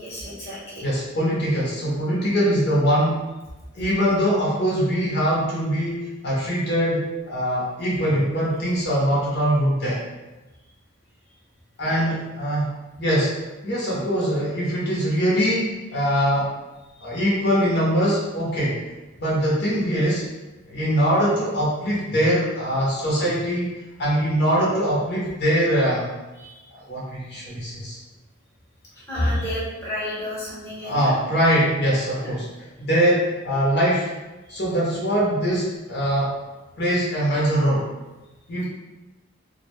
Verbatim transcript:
Yes, exactly. Yes, political. So political is the one, even though of course we have to be uh, treated uh, equally, but things are not at all good there. Yeah. And uh, yes, yes, of course, uh, if it is really uh, equal in numbers, okay. But the thing is, in order to uplift their uh, society, and in order to uplift their uh, what we usually say, Uh, their pride or something like ah, that. pride, yes, of Yeah. course, their uh, life. So that's what this uh, plays a major role. If